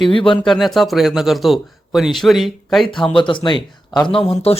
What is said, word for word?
T V बंद करण्याचा प्रयत्न करतो, पण ईश्वरी काही थांबतच नाही. अर्णव म्हणतो,